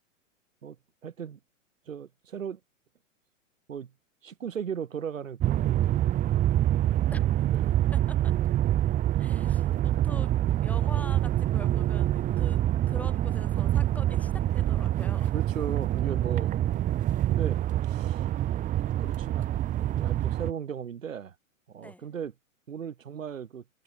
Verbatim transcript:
뭐 하여튼 저 새로 뭐 십구 세기로 돌아가는 보통 영화 같은 걸 보면 그 그런 곳에서 사건이 시작되더라고요. 그렇죠. 이게 뭐 네. 그렇지만 하여튼 새로운 경험인데 어 네. 근데 오늘 정말 그